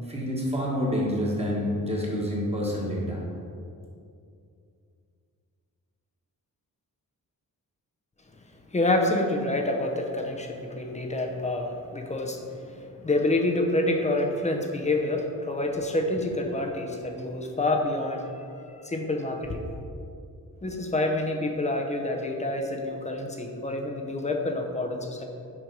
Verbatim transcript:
feels far more dangerous than just losing personal data. You're absolutely right about that connection between data and power because the ability to predict or influence behavior provides a strategic advantage that goes far beyond simple marketing. This is why many people argue that data is the new currency or even the new weapon of modern society.